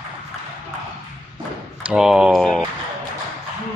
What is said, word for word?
Oh.